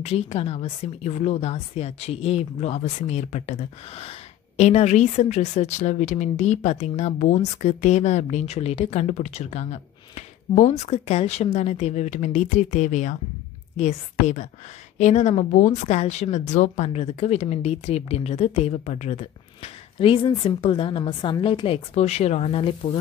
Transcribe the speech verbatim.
ட்ரீக்கான அவசியம் இவ்வளோ ஜாஸ்தியாச்சு, ஏன் இவ்வளோ அவசியம் ஏற்பட்டது? ஏன்னா ரீசன்ட் ரிசர்ச்சில் விட்டமின் டி பார்த்திங்கன்னா போன்ஸ்க்கு தேவை அப்படின்னு சொல்லிட்டு கண்டுபிடிச்சிருக்காங்க. போன்ஸ்க்கு கால்சியம் தானே தேவை, விட்டமின் டி த்ரீ தேவையா? எஸ், தேவை. ஏன்னா நம்ம போன்ஸ் கால்சியம் அப்சார்ப் பண்ணுறதுக்கு விட்டமின் டி த்ரீ அப்படின்றது தேவைப்படுறது. ரீசன் சிம்பிள் தான், நம்ம சன்லைட்டில் எக்ஸ்போஷர் ஆனாலே போதும்